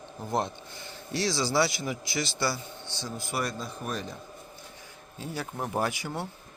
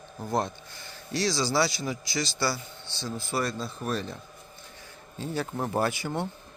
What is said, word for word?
ватт. І зазначено чиста синусоїдна хвиля. І як ми бачимо,